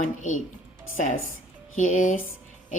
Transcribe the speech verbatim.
one eight says, he is a